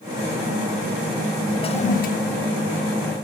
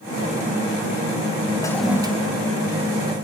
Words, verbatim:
(no speech)